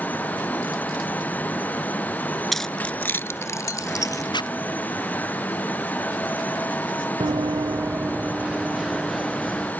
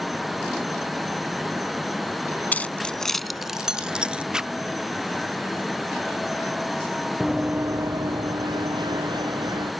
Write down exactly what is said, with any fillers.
(no speech)